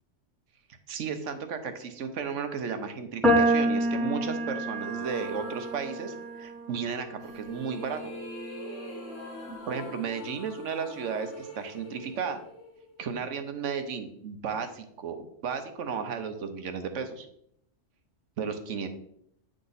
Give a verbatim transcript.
Sí, es tanto que acá existe un fenómeno que se llama gentrificación y es que muchas personas de otros países vienen acá porque es muy barato. Por ejemplo, Medellín es una de las ciudades que está gentrificada, que un arriendo en Medellín básico, básico no baja de los dos millones de pesos, de los quinientos.